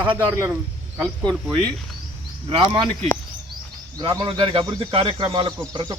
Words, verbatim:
రహదారులను కలుపుకొని పోయి గ్రామానికి గ్రామంలో జరిగే అభివృద్ధి కార్యక్రమాలకు ప్రతి